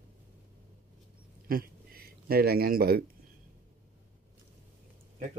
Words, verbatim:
Đây là ngăn bự.